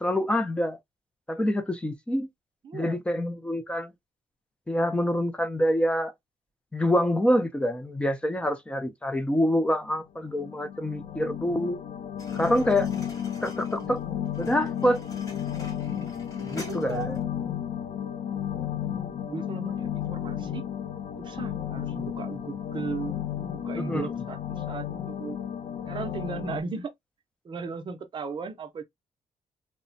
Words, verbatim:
selalu ada. Tapi di satu sisi yeah. jadi kayak menurunkan ya menurunkan daya juang gue gitu kan. Biasanya harus nyari cari dulu lah apa segala macam, mikir dulu. Sekarang kayak tek tek tek tek udah dapet gitu kan. Gue kalau mau cari informasi susah, harus buka Google, buka blog mm-hmm. satu-satu. Sekarang tinggal nanya langsung ketahuan apa